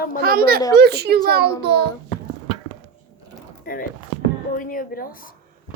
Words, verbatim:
Hem de üç yıl oldu. Evet. Oynuyor biraz.